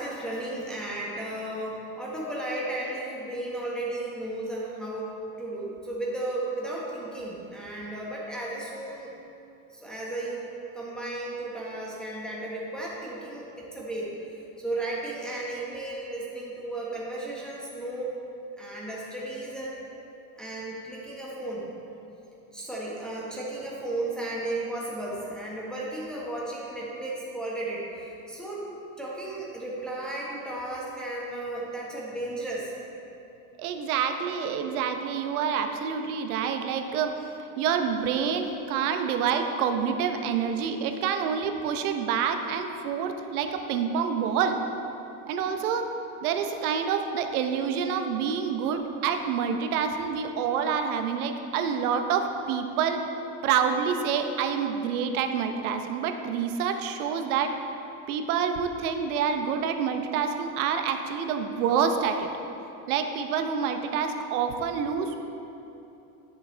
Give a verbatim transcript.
It's running and uh, autopilot and your brain already knows and how to do so with the without thinking and uh, but as a soon so as I combine two tasks and that require thinking it's a break so writing an email listening to a conversations note and uh, studies and clicking a phone sorry uh, checking a phones and impossibles and working or watching netflix forget it so talking reply to task and uh, that's a dangerous. Exactly, exactly. You are absolutely right. Like uh, your brain can't divide cognitive energy, it can only push it back and forth like a ping pong ball. And also, there is kind of the illusion of being good at multitasking we all are having. Like a lot of people proudly say, I am great at multitasking, but research shows that people who think they are good at multitasking are actually the worst at it. Like people who multitask often lose